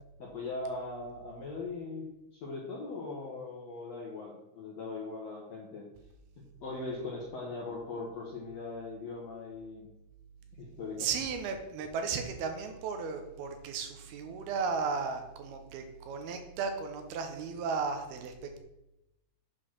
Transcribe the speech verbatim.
¿Apoyaba a Melody sobre todo o da igual? ¿Os daba igual a la gente? ¿O ibais con España por, por proximidad de idioma y histórica? Sí, me, me parece que también por, porque su figura como que conecta con otras divas del espectro